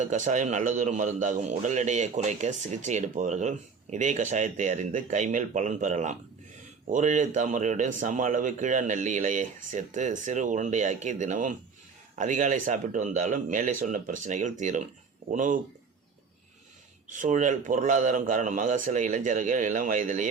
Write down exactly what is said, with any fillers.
கஷாயம் நல்லதொரு மருந்தாகும். உடல் எடையை குறைக்க சிகிச்சை எடுப்பவர்கள் இதே கஷாயத்தை அறிந்து கைமேல் பலன் பெறலாம். ஓரிழு தாமரையுடன் சம அளவு கீழா நெல்லி இலையை சேர்த்து சிறு உருண்டையாக்கி தினமும் அதிகாலை சாப்பிட்டு வந்தாலும் மேலே சொன்ன பிரச்சனைகள் தீரும். உணவு சூழல் பொருளாதாரம் காரணமாக சில இளைஞர்கள் இளம் வயதிலேயே